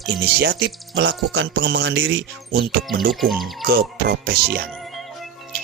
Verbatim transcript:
inisiatif melakukan pengembangan diri untuk mendukung keprofesian.